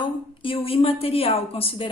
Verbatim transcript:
e o imaterial, considerado